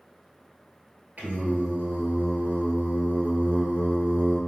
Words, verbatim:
two